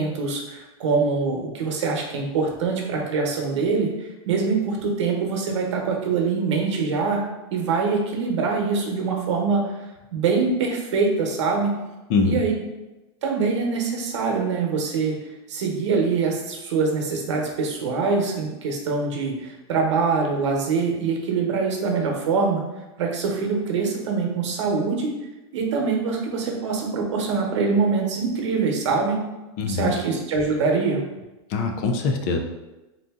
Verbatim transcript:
como o que você acha que é importante para a criação dele, mesmo em curto tempo você vai estar com aquilo ali em mente já e vai equilibrar isso de uma forma bem perfeita, sabe? E Uhum. aí também é necessário, né, você seguir ali as suas necessidades pessoais em questão de trabalho, lazer e equilibrar isso da melhor forma para que seu filho cresça também com saúde e também que você possa proporcionar para ele momentos incríveis, sabe? Você Uhum. acha que isso te ajudaria? Ah, com certeza.